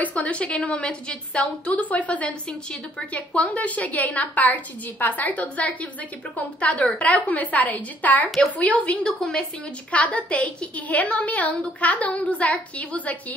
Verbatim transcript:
Depois, quando eu cheguei no momento de edição, tudo foi fazendo sentido, porque quando eu cheguei na parte de passar todos os arquivos aqui pro computador pra eu começar a editar, eu fui ouvindo o comecinho de cada take e renomeando cada um dos arquivos aqui